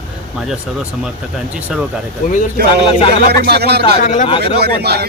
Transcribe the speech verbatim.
माझ्या सर्व समर्थकांची, सर्व कार्यकर्ते.